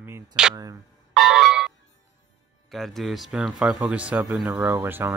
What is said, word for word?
Meantime, gotta do spin five Pokestops in a row or something.